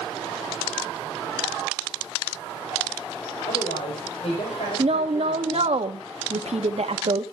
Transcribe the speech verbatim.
No, no, no, repeated the echoes.